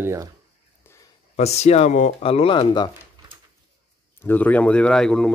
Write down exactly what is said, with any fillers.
Passiamo all'Olanda, dove troviamo De Vrij col numero